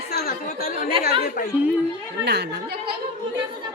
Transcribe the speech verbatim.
না না